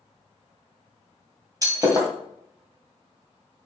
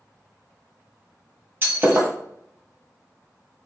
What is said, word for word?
(no speech)